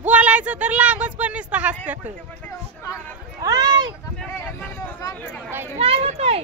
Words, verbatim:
बोलायचं तर लांबच पण नुसतं हसत्यात. काय होतंय?